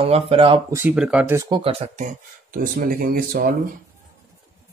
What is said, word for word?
फिर आप उसी प्रकार से इसको कर सकते हैं। तो इसमें लिखेंगे सॉल्व